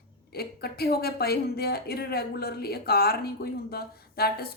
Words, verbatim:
ਇਹ ਇਕੱਠੇ ਹੋ ਕੇ ਪਏ ਹੁੰਦੇ ਆ ਇਰਰੈਗੂਲਰਲੀ, ਆਕਾਰ ਨਹੀਂ ਕੋਈ ਹੁੰਦਾ, ਦੈਟ ਇਜ਼